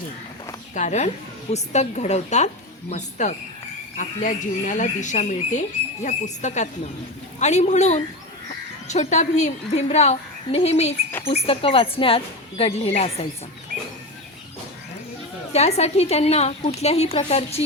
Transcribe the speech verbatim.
कारण पुस्तक घडवतात मस्तक. आपल्या जीवनाला दिशा मिळते या पुस्तकातनं. आणि म्हणून छोटा भीम भीमराव नेहमीच पुस्तकं वाचण्यात गढलेला असायचा. त्यासाठी त्यांना कुठल्याही प्रकारची